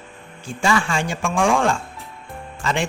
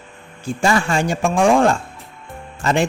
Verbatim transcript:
Kita hanya pengelola. Ada